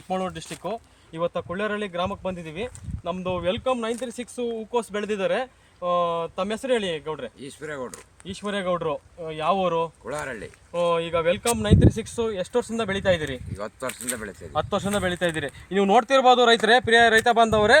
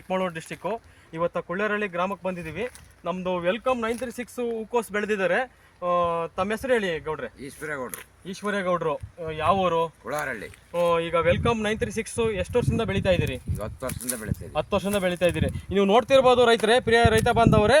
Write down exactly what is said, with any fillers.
Chikkamagaluru district. ಇವತ್ತು ಕೊಳ್ಳೇರಹಳ್ಳಿ ಗ್ರಾಮಕ್ಕೆ ಬಂದಿದ್ದೀವಿ. ನಮ್ಮದು ವೆಲ್ಕಮ್ ನೈನ್ ತ್ರೀ ಸಿಕ್ಸ್ ಹೂಕೋಸ್ ಬೆಳೆದಿದ್ದಾರೆ. ತಮ್ಮ ಹೆಸರು ಹೇಳಿ ಗೌಡ್ರೆ. ಈಶ್ವರೇಗೌಡರು. ಈಶ್ವರೇಗೌಡರು ಯಾವ ಊರು? ಕೊಳ್ಳೇರಹಳ್ಳಿ. ಈಗ ವೆಲ್ಕಮ್ ನೈನ್ ತ್ರೀ ಸಿಕ್ಸ್ ಎಷ್ಟು ವರ್ಷದಿಂದ ಬೆಳೀತಾ ಇದ್ದೀರಿ? ಈಗ ಹತ್ತು ವರ್ಷದಿಂದ ಬೆಳೀತಾ ಇದ್ದೀರಿ. ಹತ್ತು ವರ್ಷದಿಂದ ಬೆಳೀತಾ ಇದ್ದೀರಿ. ನೀವು ನೋಡ್ತಿರ್ಬೋದು ರೈತರೇ, ಪ್ರಿಯ ರೈತ ಬಾಂಧವರೇ,